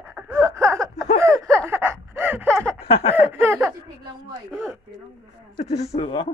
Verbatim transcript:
这是蛇。